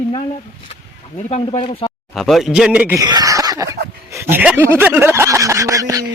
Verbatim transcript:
അങ്ങനെ പണ്ട് പല അപ്പൊ ജന്നിക്ക്